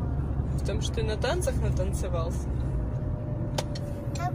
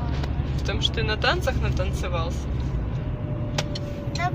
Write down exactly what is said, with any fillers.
Потому что ты на танцах натанцевался?